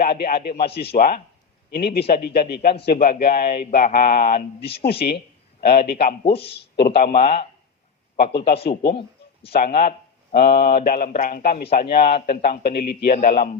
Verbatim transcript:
adik-adik mahasiswa ini bisa dijadikan sebagai bahan diskusi uh, di kampus, terutama Fakultas Hukum, sangat uh, dalam rangka misalnya tentang penelitian dalam